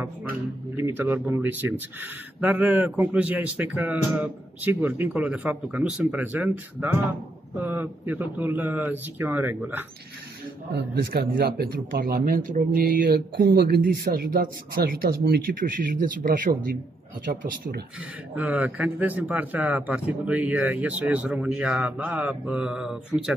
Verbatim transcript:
limitelor bunului simț. Dar concluzia este că, sigur, dincolo de faptul că nu sunt prezent, da, e totul, zic eu, în regulă. Veți candida pentru Parlamentul României. Cum vă gândiți să ajutați, să ajutați municipiul și județul Brașov din acea postură? Candidez din partea partidului S O S România la funcția